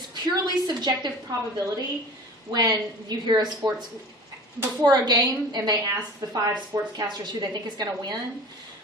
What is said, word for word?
purely subjective probability when you hear a sports, before a game and they ask the five sportscasters who they think is going to win.